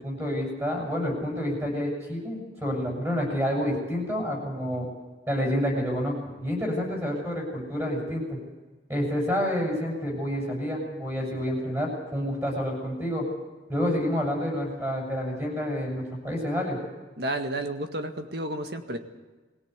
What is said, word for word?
punto de vista, bueno, el punto de vista ya de Chile sobre la corona, que es algo distinto a como la leyenda que yo conozco. Y es interesante saber sobre culturas distintas. Este sabe, Vicente, voy de salida, voy a, si voy a entrenar. Fue un gustazo hablar contigo. Luego seguimos hablando de, nuestra, de las leyendas de nuestros países. Dale. Dale, dale, un gusto hablar contigo como siempre.